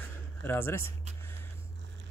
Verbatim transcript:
razrez.